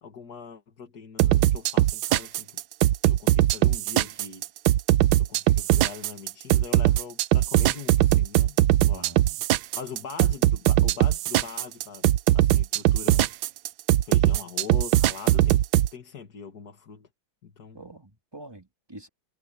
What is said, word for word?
alguma proteína que eu faço em casa, assim, que eu consigo fazer um dia que eu consigo fazer as marmitinhas, daí eu levo pra comer junto, assim, né? Claro. Mas o básico do, o básico do básico, assim, frutura, feijão, arroz, salada, tem, tem sempre alguma fruta. Então... Bom, bom, isso